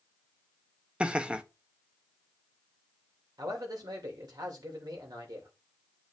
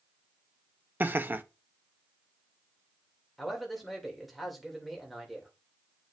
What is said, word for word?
However this may be, it has given me an idea.